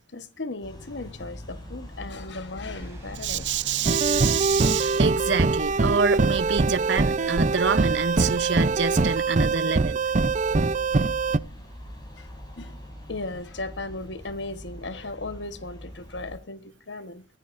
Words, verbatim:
Tuscany, excellent choice. The food and the wine, paradise. Exactly. Or maybe Japan, uh, the ramen and sushi are just an another level. Yes, Japan would be amazing. I have always wanted to try authentic ramen.